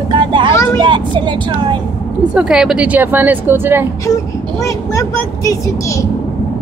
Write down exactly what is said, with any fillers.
God, that I do that center time. It's okay, but did you have fun at school today? What, what book did you get?